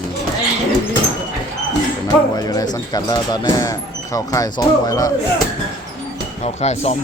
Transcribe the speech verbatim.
เป็นนักมวยอยู่ในสังกัดแล้วตอนนี้เข้าค่ายซ้อมมวยแล้วเข้าค่ายซ้อม